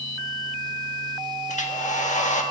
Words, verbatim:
(no speech)